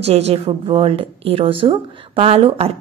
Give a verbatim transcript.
జేజే food world ఈరోజు పాలు